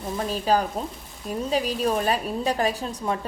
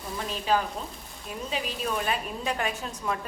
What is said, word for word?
ரொம்ப நீட்டாக இருக்கும். இந்த வீடியோவில் இந்த கலெக்ஷன்ஸ் மட்டும்